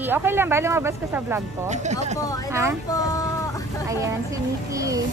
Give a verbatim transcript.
Okay lang ba lumabas ko sa vlog ko? Opo, hello po. Ayan, si Missy.